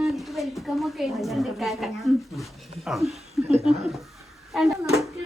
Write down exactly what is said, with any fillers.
welcome ഒക്കെ